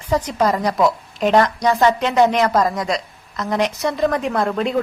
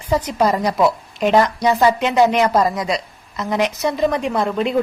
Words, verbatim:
സച്ചി പറഞ്ഞപ്പോ, എടാ ഞാൻ സത്യം തന്നെയാ പറഞ്ഞത്. അങ്ങനെ ചന്ദ്രമതി മറുപടി